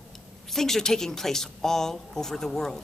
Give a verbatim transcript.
Things are taking place all over the world.